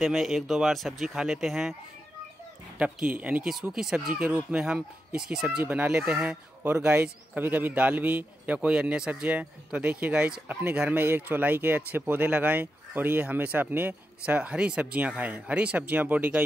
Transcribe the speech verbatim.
हफ्ते में एक दो बार सब्ज़ी खा लेते हैं। टपकी यानी कि सूखी सब्ज़ी के रूप में हम इसकी सब्ज़ी बना लेते हैं। और गाइज कभी कभी दाल भी या कोई अन्य सब्जियाँ। तो देखिए गाइज, अपने घर में एक चौलाई के अच्छे पौधे लगाएं और ये हमेशा अपने हरी सब्जियां खाएं। हरी सब्जियां बॉडी का